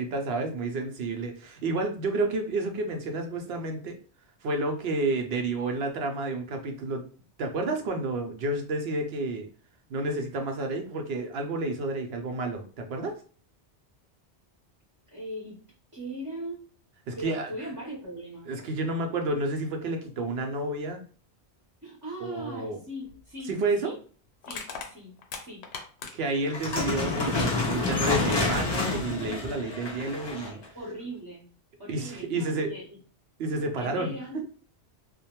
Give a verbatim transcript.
¿sabes? Muy sensible. Igual, yo creo que eso que mencionas justamente fue lo que derivó en la trama de un capítulo. ¿Te acuerdas cuando Josh decide que no necesita más a Drake porque algo le hizo a Drake, algo malo? ¿Te acuerdas? Eh, ¿Qué era? Es que, Tuvieron varios problemas. es que yo no me acuerdo, no sé si fue que le quitó una novia Ah, o... sí, ¿Sí sí, fue eso? sí, sí, sí, sí. Que ahí él decidió ya no decir nada y le hizo la ley del hielo Horrible, y, y, se, horrible. y, se, se- Porque y se separaron. Emilia,